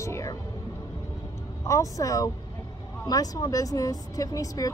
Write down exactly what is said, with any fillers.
year. Also, my small business, Tiffany Spiritual